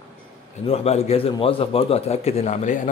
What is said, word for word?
نروح بقى للجهاز الموظف برضو اتاكد ان العمليه انا